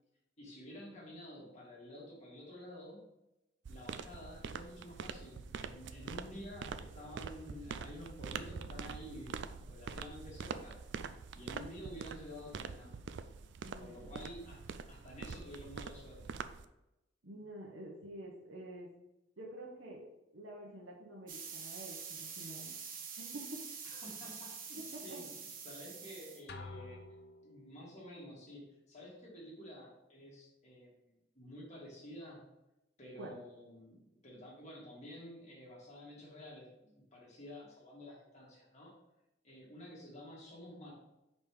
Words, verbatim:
Y si hubieran caminado para el auto, para el otro lado, la bajada era mucho más fácil. En, en un día estaban, hay unos pueblitos que están ahí relativamente cerca, y en un día hubieran llegado caminando. Por lo cual, hasta, hasta en eso tuvieron mucha suerte. No, eh, sí, es, es, yo creo que la versión latinoamericana de Destino Sí, sabes que eh, más o menos, sí. ¿Sabes qué película es eh, muy parecida, ¿Cuál? pero, pero ta- bueno, también eh, basada en hechos reales, parecida, salvando las distancias, ¿no? Eh, una que se llama Somos Más.